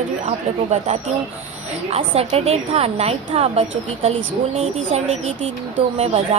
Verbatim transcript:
आप लोगों को बताती हूँ। आज सैटरडे था, नाइट था, बच्चों की कल स्कूल नहीं थी, संडे की थी, तो मैं बाजार